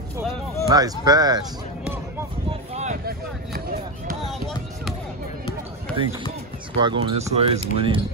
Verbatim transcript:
Nice pass. I think squad going this way is winning.